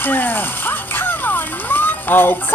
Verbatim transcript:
Yeah. Oh, come on, Mom! Oh,